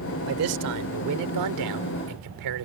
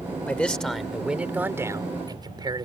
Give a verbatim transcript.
By this time, the wind had gone down, and comparative